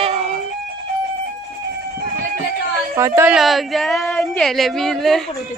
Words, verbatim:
কত লোকজন জেলেবি